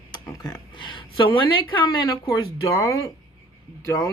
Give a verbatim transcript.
Okay. So when they come in, of course, don't, don't